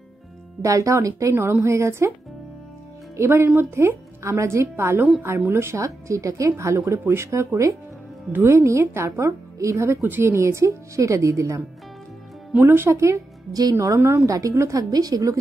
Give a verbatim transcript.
ডালটা অনেকটাই নরম হয়ে গেছে। এবার এর মধ্যে আমরা যে পালং আর মূলো শাক যেটাকে ভালো করে পরিষ্কার করে ধুয়ে নিয়ে তারপর এইভাবে কুচিয়ে নিয়েছি সেটা দিয়ে দিলাম। মূলো শাকের যেই নরম নরম ডাটিগুলো থাকবে সেগুলো